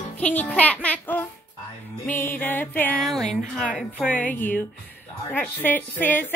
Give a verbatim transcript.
Can you clap, Michael? I made a valiant heart for you. Heart says